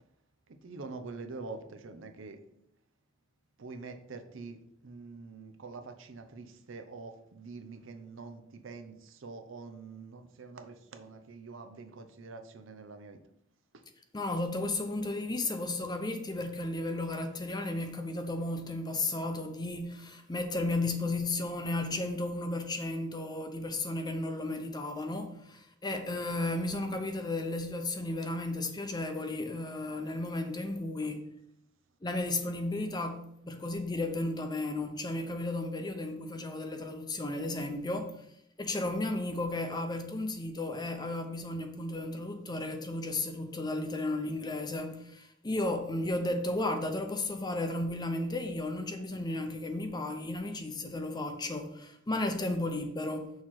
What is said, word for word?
che ti dicono quelle due volte, cioè non è che puoi metterti mh, con la faccina triste o dirmi che non ti penso o non sei una persona che io abbia in considerazione nella mia vita. No, no, sotto questo punto di vista posso capirti perché a livello caratteriale mi è capitato molto in passato di mettermi a disposizione al centouno per cento di persone che non lo meritavano e eh, mi sono capitate delle situazioni veramente spiacevoli eh, nel momento in cui la mia disponibilità, per così dire, è venuta meno. Cioè mi è capitato un periodo in cui facevo delle traduzioni, ad esempio, e c'era un mio amico che ha aperto un sito e aveva bisogno appunto di un traduttore che traducesse tutto dall'italiano all'inglese. Io gli ho detto guarda, te lo posso fare tranquillamente io, non c'è bisogno neanche che mi paghi, in amicizia te lo faccio, ma nel tempo libero.